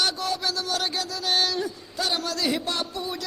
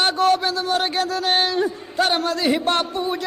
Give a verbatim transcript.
ਗੋਬਿੰਦ ਮੁਰ ਕਹਿੰਦੇ ਨੇ ਧਰਮ ਦੀ ਬਾਪੂ